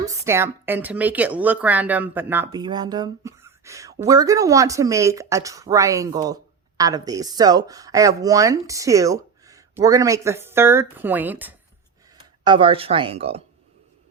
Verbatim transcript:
stamp, and to make it look random but not be random, we're going to want to make a triangle out of these. So I have one, two. We're going to make the third point of our triangle.